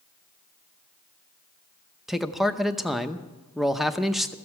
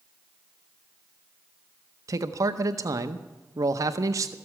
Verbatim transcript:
Take a part at a time, roll half an inch